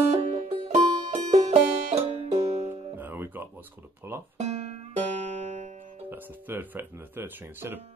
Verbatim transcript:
Now we've got what's called a pull-off. That's the third fret and the third string. Instead of